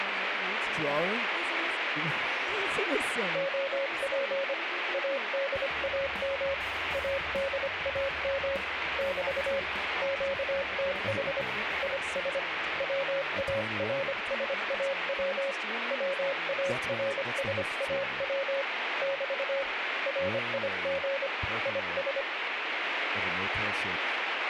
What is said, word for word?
Chihuahua. Isso não sei. A tiny water. That's my, that's the host's water. We're in a parking lot of a motel six.